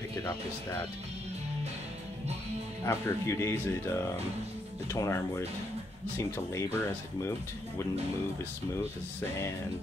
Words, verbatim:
picked it up is that after a few days, it um, the tone arm would seem to labor as it moved. It wouldn't move as smooth as and